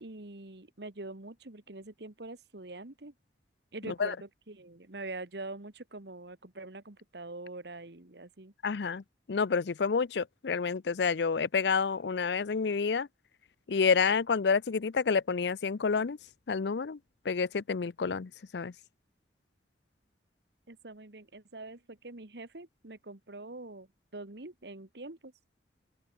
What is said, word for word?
y me ayudó mucho porque en ese tiempo era estudiante y Bueno, recuerdo que me había ayudado mucho como a comprarme una computadora y así. ajá. No, pero sí fue mucho, realmente. O sea, yo he pegado una vez en mi vida y era cuando era chiquitita que le ponía cien colones al número. Pegué siete mil colones esa vez. Está muy bien. Esa vez fue que mi jefe me compró dos mil en tiempos.